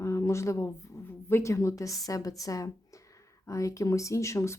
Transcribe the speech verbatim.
можливо, витягнути з себе це якимось іншим